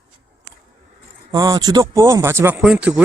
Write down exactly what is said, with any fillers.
어, 주덕봉 마지막 포인트고요.